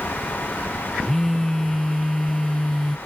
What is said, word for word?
(no speech)